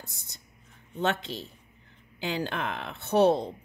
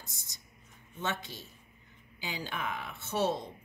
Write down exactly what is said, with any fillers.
lucky and uh, whole.